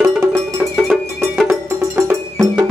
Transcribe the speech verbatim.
(no speech)